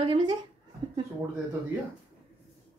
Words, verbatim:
मुझे सूट दे तो दिया।